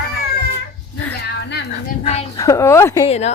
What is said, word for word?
โอ้ยเนาะ